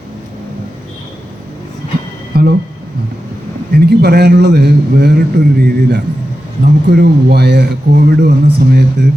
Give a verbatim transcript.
Hello, എനിക്ക് പറയാനുള്ളത് വേറിട്ടൊരു രീതിയിലാണ്. നമുക്കൊരു വയ കോവിഡ് വന്ന സമയത്ത്